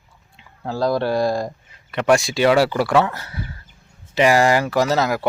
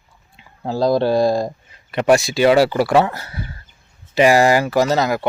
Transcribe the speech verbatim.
நல்ல ஒரு கெப்பாசிட்டியோடு கொடுக்குறோம். டேங்க் வந்து நாங்கள்